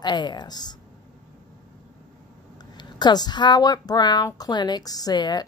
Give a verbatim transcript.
ass. Because Howard Brown Clinic said